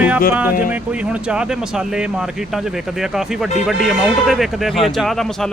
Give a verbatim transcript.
ਆਪਾਂ ਜਿਵੇਂ ਕੋਈ ਹੁਣ ਚਾਹ ਦੇ ਮਸਾਲੇ ਮਾਰਕੀਟਾਂ 'ਚ ਵਿਕਦੇ ਆ, ਕਾਫੀ ਵੱਡੀ ਵੱਡੀ ਅਮਾਊਂਟ ਤੇ ਵਿਕਦੇ ਆ ਵੀ ਇਹ ਚਾਹ ਦਾ ਮਸਾਲਾ